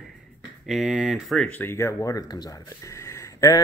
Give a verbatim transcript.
and fridge, so you got water that comes out of it.